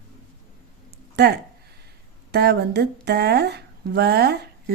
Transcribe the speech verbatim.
த த வந்து த வ